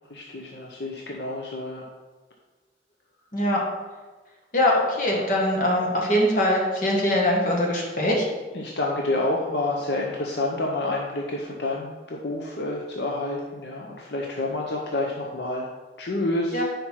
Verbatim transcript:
Richtig, ja, das sehe ich genauso, ja. Ja. Ja, okay, dann, ähm, auf jeden Fall vielen, vielen Dank für unser Gespräch. Ich danke dir auch. War sehr interessant, da mal Einblicke von deinem Beruf, äh, zu erhalten, ja, und vielleicht hören wir uns auch gleich noch mal. Tschüss. Ja.